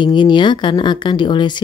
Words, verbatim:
dingin ya, karena akan diolesi